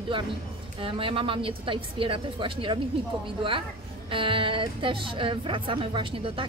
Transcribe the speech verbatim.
powidłami. Moja mama mnie tutaj wspiera, też właśnie robi mi powidła. Też wracamy właśnie do takich